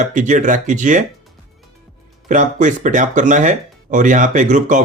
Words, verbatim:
tap कीजिए, drag कीजिए, फिर आपको इस पे टैप करना है और यहाँ पे ग्रुप का